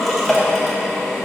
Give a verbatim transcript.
(no speech)